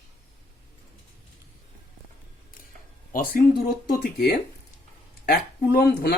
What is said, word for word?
অসীম দূরত্ব থেকে এক কুলম্ব ধনাত্মক